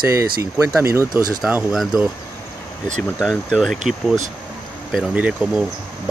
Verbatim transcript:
Hace cincuenta minutos estaban jugando simultáneamente dos equipos, pero mire cómo